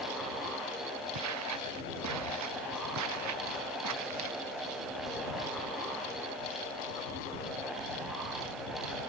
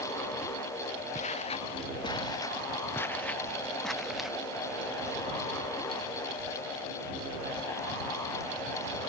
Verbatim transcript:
(no speech)